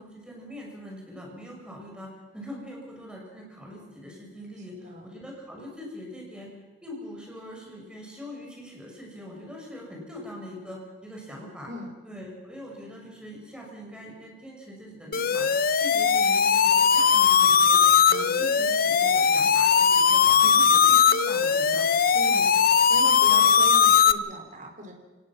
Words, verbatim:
之间的面子问题了，没有考虑到，可能没有过多的在考虑自己的实际利益。我觉得考虑自己这点，并不说是一件羞于启齿的事情，我觉得是很正当的一个一个想法。嗯。对，所以我觉得就是下次应该应该坚持自己的立场，拒绝别人提出恰当的请求，呃，坚持自己的这个想法，就是保持自己的初衷吧，我觉得。嗯，千万不要说用去表达或者